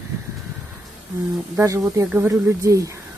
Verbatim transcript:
Даже вот я говорю, людей